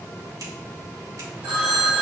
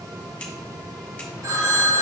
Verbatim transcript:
(no speech)